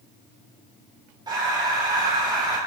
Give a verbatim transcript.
(no speech)